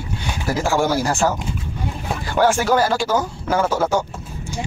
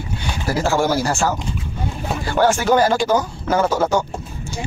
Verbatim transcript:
Dili na ka ba manginhasaw? Wala, sige, may ano kito? Nang lato-lato.